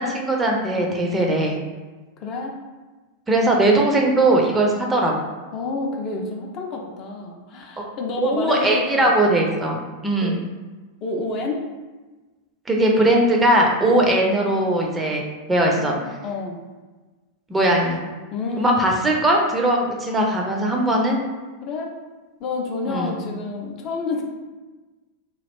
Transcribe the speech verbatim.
친구들한테 대세래. 그래서 내 동생도 이걸 사더라고. 어, 너가 말해주니까. 오엔이라고 돼 있어. 음. 그게 브랜드가 오엔으로 이제 되어 있어. 모양이. 아마 음, 봤을걸? 들어, 지나가면서 한 번은? 그래? 난 전혀 음. 지금 처음 듣는